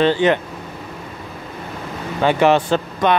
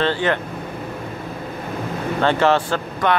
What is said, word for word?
Ya, naik ke sepa.